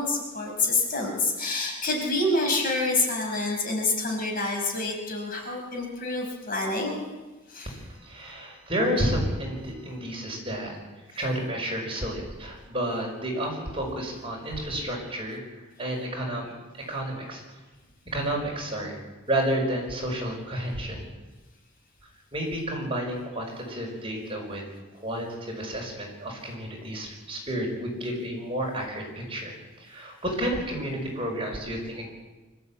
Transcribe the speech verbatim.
support systems. Could we measure resilience in a standardized way to help improve planning? There are some ind- indices that try to measure resilience, but they often focus on infrastructure and econom- economics, economics, sorry, rather than social cohesion. Maybe combining quantitative data with qualitative assessment of community s- spirit would give a more accurate picture. What kind of community programs do you think